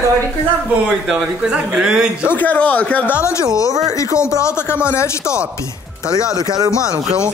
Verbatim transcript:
Então vai vir coisa boa, então. Vai vir coisa grande. Eu quero, ó, eu quero dar Land Rover e comprar outra caminhonete top. Tá ligado? Eu quero, mano, como...